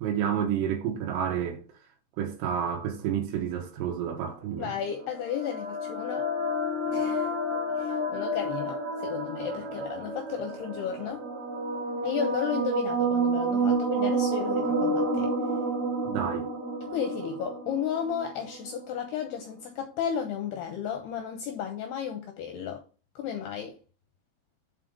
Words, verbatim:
Vediamo di recuperare questa, questo inizio disastroso da parte mia. Vai, allora io te ne faccio uno, uno carino, secondo me, perché me l'hanno fatto l'altro giorno e io non l'ho indovinato quando me l'hanno fatto, quindi adesso io lo ripropongo a te. Dai. E quindi ti dico, un uomo esce sotto la pioggia senza cappello né ombrello, ma non si bagna mai un capello. Come mai?